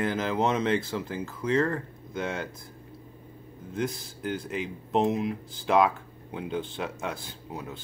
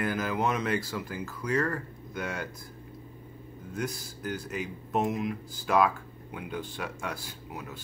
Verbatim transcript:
And I want to make something clear that this is a bone stock Windows, uh, Windows